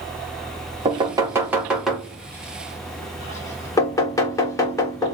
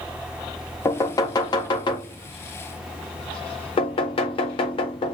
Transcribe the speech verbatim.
(no speech)